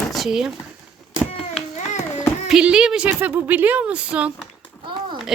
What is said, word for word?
Açayım. Pilliymiş Efe, bu biliyor musun?